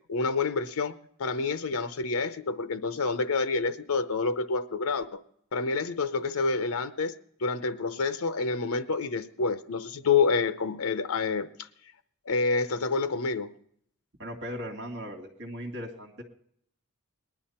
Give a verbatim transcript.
una buena inversión, para mí eso ya no sería éxito, porque entonces ¿dónde quedaría el éxito de todo lo que tú has logrado? Para mí el éxito es lo que se ve el antes, durante el proceso, en el momento y después. No sé si tú eh, eh, eh, eh, estás de acuerdo conmigo. Bueno, Pedro, hermano, la verdad es que es muy interesante